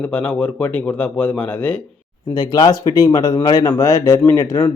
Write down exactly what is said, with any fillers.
வந்து பார்த்தீங்கன்னா ஒரு கோட்டிங் கொடுத்தா போதுமானது. இந்த கிளாஸ் ஃபிட்டிங் பண்ணுறதுக்கு முன்னாடி நம்ம டெர்மினேட்டரும்